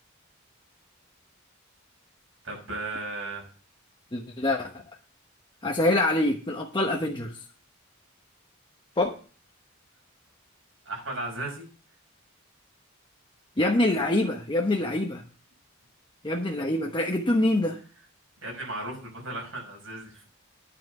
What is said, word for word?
طب آه، لا. هسهل عليك، من ابطال افنجرز. اتفضل. احمد عزازي. يا ابن اللعيبه، يا ابن اللعيبه، يا ابن اللعيبه، انت جبتوه منين ده؟ يا ابني معروف البطل احمد عزازي.